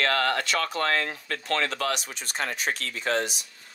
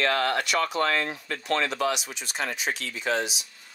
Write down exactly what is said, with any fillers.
Uh, a chalk line midpoint of the bus, which was kind of tricky because